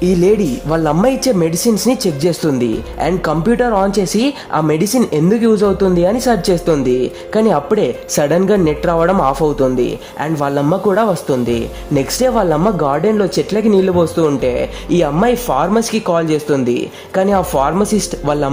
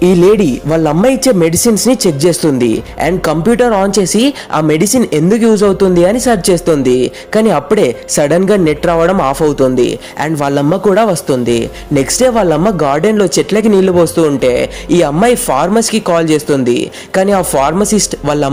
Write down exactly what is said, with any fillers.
ఈ లేడీ వాళ్ళ అమ్మాయి ఇచ్చే మెడిసిన్స్ ని చెక్ చేస్తుంది అండ్ కంప్యూటర్ ఆన్ చేసి ఆ మెడిసిన్ ఎందుకు యూజ్ అవుతుంది అని సెర్చ్ చేస్తుంది. కానీ అప్పుడే సడన్ గా నెట్ రావడం ఆఫ్ అవుతుంది అండ్ వాళ్ళమ్మ కూడా వస్తుంది. నెక్స్ట్ డే వాళ్ళమ్మ గార్డెన్ లో చెట్లకి నీళ్లు పోస్తూ ఉంటే ఈ అమ్మాయి ఫార్మసీకి కాల్ చేస్తుంది. కానీ ఆ ఫార్మసిస్ట్ వాళ్ళ